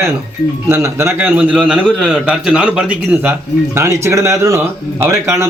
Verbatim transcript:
ನನ್ನ ದನಕಾಯನ ಬಂದಿಲ್ಲ, ನನಗೂ ಟಾರ್ಚರ್. ನಾನು ಬರ್ದಿಕ್ಕಿದ್ದೀನಿ ಸರ್. ನಾನು ಹೆಚ್ಚು ಕಡಿಮೆ ಆದ್ರೂ ಅವರೇ ಕಾರಣ